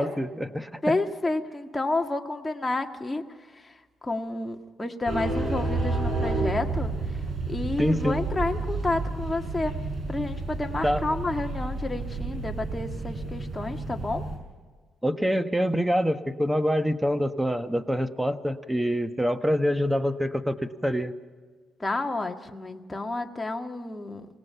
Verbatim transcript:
Perfeito, então eu vou combinar aqui com os demais envolvidos no projeto e sim, sim. vou entrar em contato com você para a gente poder marcar tá. uma reunião direitinho, debater essas questões, tá bom? Ok, ok, obrigado. Fico no aguardo então da sua, da sua resposta e será um prazer ajudar você com a sua pizzaria. Tá ótimo, então até um